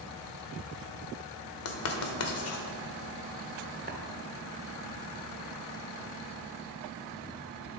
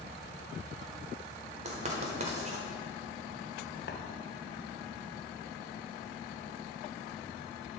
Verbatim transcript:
(no speech)